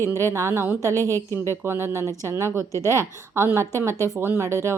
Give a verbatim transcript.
ತಿಂದರೆ ನಾನು ಅವ್ನ ತಲೆ ಹೇಗೆ ತಿನ್ನಬೇಕು ಅನ್ನೋದು ನನಗೆ ಚೆನ್ನಾಗಿ ಗೊತ್ತಿದೆ. ಅವ್ನು ಮತ್ತೆ ಮತ್ತೆ ಫೋನ್ ಮಾಡಿದ್ರೆ